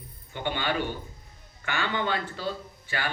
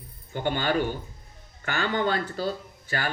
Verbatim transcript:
ఒకమారు కామవాంఛతో చాలా